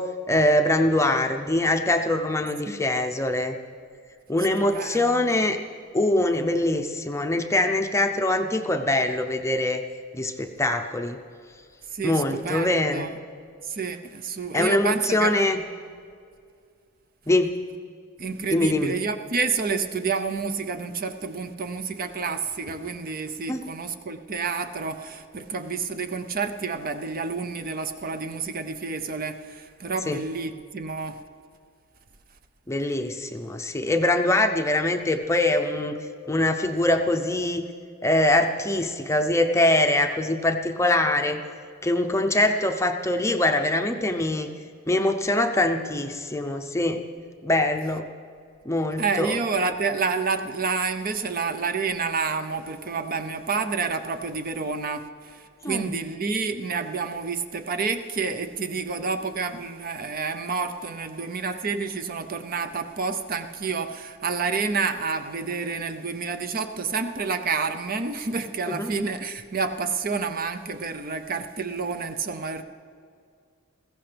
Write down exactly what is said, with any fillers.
eh, Branduardi al Teatro Romano di Fiesole. Un'emozione unica, bellissimo. Nel, te nel teatro antico è bello vedere gli spettacoli. Sì, molto, stupendo. Vero? Sì, su... È un'emozione che... di... incredibile. Dimmi, dimmi. Io a Fiesole studiavo musica, ad un certo punto musica classica, quindi sì, conosco il teatro perché ho visto dei concerti, vabbè, degli alunni della scuola di musica di Fiesole, però sì. Bellissimo. Bellissimo, sì. E Branduardi veramente poi è un, una figura così eh, artistica, così eterea, così particolare, che un concerto fatto lì, guarda, veramente mi, mi emozionò tantissimo, sì, bello. Molto. Eh, io la, la, la, la, invece la, l'arena la amo perché vabbè, mio padre era proprio di Verona, quindi lì ne abbiamo viste parecchie e ti dico, dopo che è morto nel duemilasedici sono tornata apposta anch'io all'Arena a vedere nel duemiladiciotto sempre la Carmen, perché alla fine mi appassiona, ma anche per cartellone, insomma.